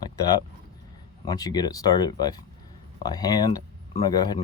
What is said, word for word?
like that. Once you get it started by, by hand, I'm going to go ahead and